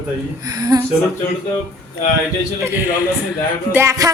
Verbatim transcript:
দেখা